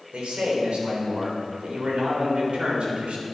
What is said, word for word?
They say, Miss Langmore, that you were not on good terms with your